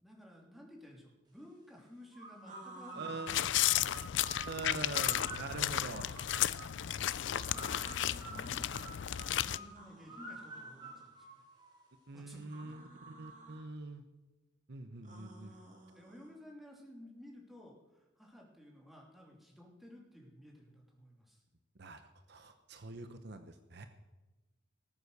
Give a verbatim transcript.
だからなんて言ったらいいでしょう、文化風習が全くなるほど。お嫁さんから見ると母っていうのは多分気取ってるっていうふうに見えてるんだと思います。なるほど。そういうことなんですね。